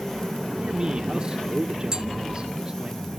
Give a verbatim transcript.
Let me, how slow the gentleman is in explaining